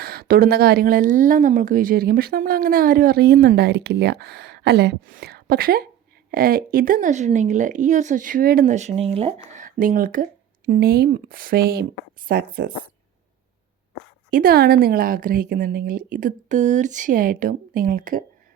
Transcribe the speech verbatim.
തൊടുന്ന കാര്യങ്ങളെല്ലാം നമ്മൾക്ക് വിജയമായിരിക്കും. പക്ഷെ നമ്മളങ്ങനെ ആരും അറിയുന്നുണ്ടായിരിക്കില്ല അല്ലേ? പക്ഷേ ഇതെന്ന് വെച്ചിട്ടുണ്ടെങ്കിൽ, ഈ ഒരു സിറ്റുവേഷൻ എന്ന് വെച്ചിട്ടുണ്ടെങ്കിൽ നിങ്ങൾക്ക് നെയിം, ഫെയിം, സക്സസ് ഇതാണ് നിങ്ങൾ ആഗ്രഹിക്കുന്നുണ്ടെങ്കിൽ ഇത് തീർച്ചയായിട്ടും നിങ്ങൾക്ക്